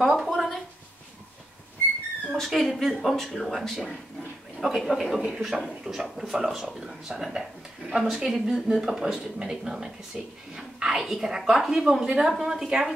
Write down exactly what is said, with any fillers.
Forprutterne. Måske lidt hvid. Undskyld, orange. Okay, okay, okay. Du sover, du sover. Du får lov at sove videre. Sådan der. Og måske lidt hvid ned på brystet, men ikke noget, man kan se. Ej, I kan da godt lige vågne lidt op nu, når de gerne vil